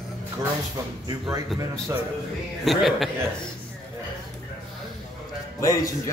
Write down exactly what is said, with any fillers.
Girls from New Brighton, Minnesota. Really? Yes. Ladies and gentlemen.